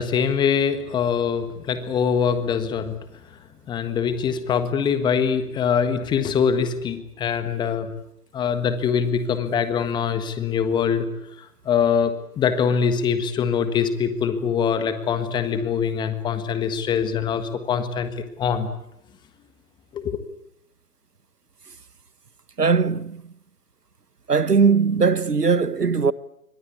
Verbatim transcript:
same way uh, like overwork does not, and which is probably why uh, it feels so risky, and uh, uh, that you will become background noise in your world uh, that only seems to notice people who are like constantly moving and constantly stressed and also constantly on. And I think that fear it